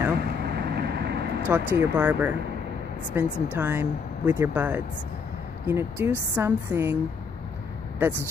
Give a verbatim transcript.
Talk to your barber. Spend some time with your buds. You know, do something that's